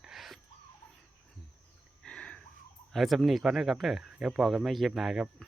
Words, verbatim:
เอาสำนีก่อนนะครับเด้อเดี๋ยวพอกันไม่เย็บหนาครับ